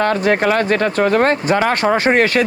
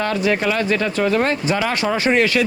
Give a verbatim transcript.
আর যে কালার যেটা চলে যাবে। যারা সরাসরি এসে